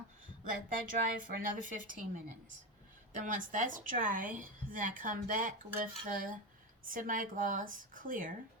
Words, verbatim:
Let that dry for another fifteen minutes. Then once that's dry, then I come back with the semi-gloss clear.